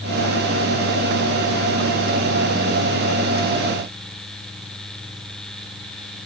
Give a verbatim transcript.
(no speech)